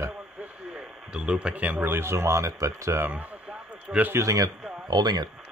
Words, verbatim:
the loop. I can't really zoom on it, but um, just using it, holding it